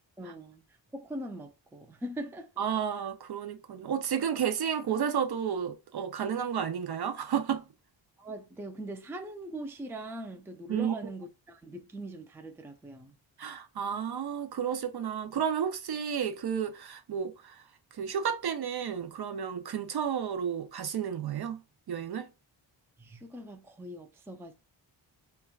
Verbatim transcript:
음, 코코넛 먹고. 아, 그러니까요. 어, 지금 계신 곳에서도 어, 가능한 거 아닌가요? 아, 네, 근데 사는 곳이랑 또 놀러 음. 가는 곳이랑 느낌이 좀 다르더라고요. 아, 그러시구나. 그러면 혹시 그, 뭐, 그 휴가 때는 그러면 근처로 가시는 거예요? 여행을? 휴가가 거의 없어가지고.